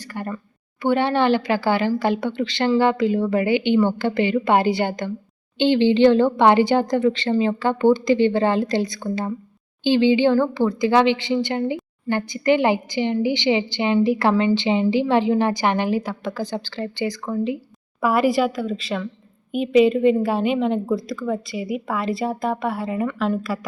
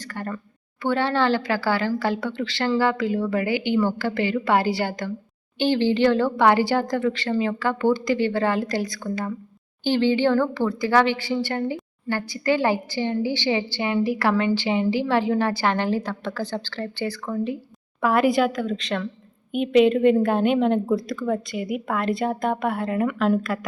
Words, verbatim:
నమస్కారం. పురాణాల ప్రకారం కల్పవృక్షంగా పిలువబడే ఈ మొక్క పేరు పారిజాతం. ఈ వీడియోలో పారిజాత వృక్షం యొక్క పూర్తి వివరాలు తెలుసుకుందాం. ఈ వీడియోను పూర్తిగా వీక్షించండి. నచ్చితే లైక్ చేయండి, షేర్ చేయండి, కమెంట్ చేయండి మరియు నా ఛానల్ని తప్పక సబ్స్క్రైబ్ చేసుకోండి. పారిజాత వృక్షం ఈ పేరు వినగానే మనకు గుర్తుకు వచ్చేది పారిజాతాపహరణం అను కథ.